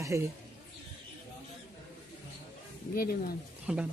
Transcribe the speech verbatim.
आहे गेली मग